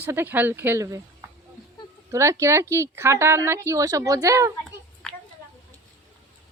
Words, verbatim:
সাথে খেল খেলবে তোরা কেরা কি খাটার না কি ওসব বোঝে